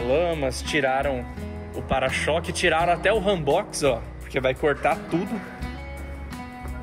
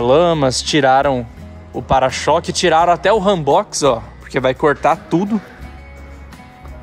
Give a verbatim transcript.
lamas, tiraram o para-choque, tiraram até o handbox, ó, porque vai cortar tudo.